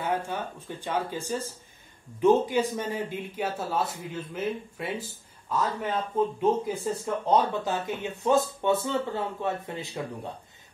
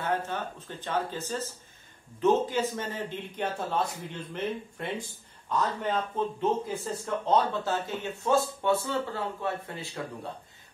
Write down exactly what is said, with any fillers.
आया था उसके चार केसेस, दो केस मैंने डील किया था लास्ट वीडियोस में फ्रेंड्स। आज मैं आपको दो केसेस का और बता के ये फर्स्ट पर्सनल प्रोनाउन को आज फिनिश कर दूंगा।